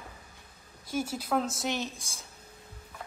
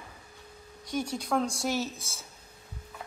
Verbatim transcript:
Heated front seats,